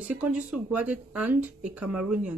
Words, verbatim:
secondary school graduate and a Cameroonian.